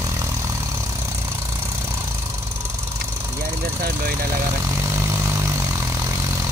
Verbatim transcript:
Yan, Universal, lo ilalagay.